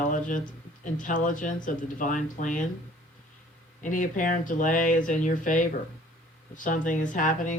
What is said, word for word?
intelligence, intelligence of the divine plan. Any apparent delay is in your favor. If something is happening